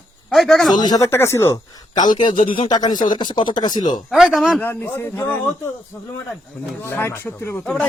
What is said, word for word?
চল্লিশ হাজার টাকা ছিল। কালকে যে দুজন টাকা নিচ্ছে ওদের কাছে কত টাকা ছিল?